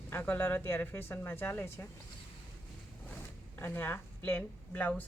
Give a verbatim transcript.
આ કલર અત્યારે ફેશનમાં ચાલે છે અને આ પ્લેન બ્લાઉઝ